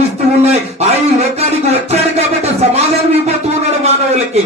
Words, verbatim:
ఉన్నాయి. ఆయన లోకానికి వచ్చాడు కాబట్టి సమాధానం ఇవ్వబోతూ ఉన్నాడు మానవులకి.